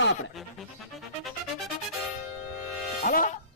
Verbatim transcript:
આપણે હાલો